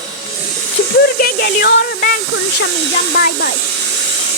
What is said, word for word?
Süpürge geliyor. Ben konuşamayacağım. Bay bay.